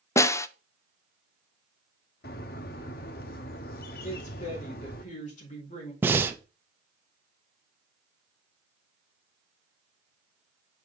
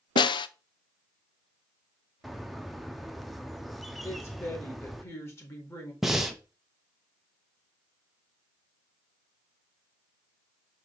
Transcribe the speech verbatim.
It's Betty that appears to be bringing...